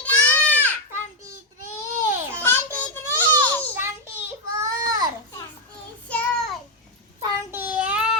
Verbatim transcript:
seventy-three, seventy-four, sixty-seven, seventy-eight.